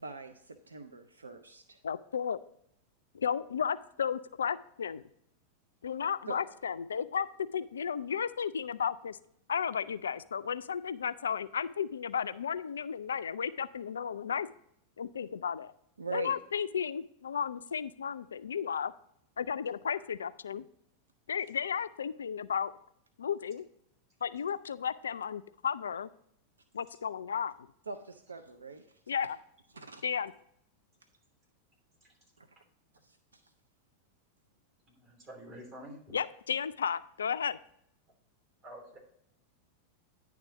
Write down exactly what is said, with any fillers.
by September first. Okay. Don't rush those questions. Do not rush them. They have to think, you know, you're thinking about this. I don't know about you guys, but when something's not selling, I'm thinking about it morning, noon, and night. I wake up in the middle of the night and think about it. Right. They're not thinking along the same terms that you are. I got to get a price reduction. They, they are thinking about moving, but you have to let them uncover what's going on. Self-discovery, right? Yeah. Dan. So are you ready for me? Yep, Dan's hot. Go ahead. Okay.